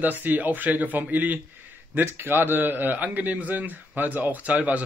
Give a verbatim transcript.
dass die Aufschläge vom Illy nicht gerade äh, angenehm sind, weil sie auch teilweise